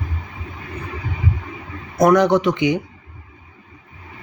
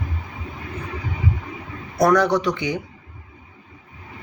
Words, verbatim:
অনাগতকে